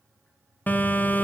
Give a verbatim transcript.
(no speech)